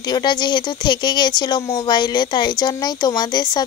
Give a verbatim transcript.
ভিডিওটা যেহেতু থেকে গিয়েছিল মোবাইলে, তাই জন্যই তোমাদের সাথে